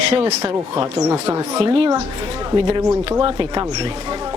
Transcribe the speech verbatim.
Шили стару хату, вона стіліла, відремонтувати і там жити.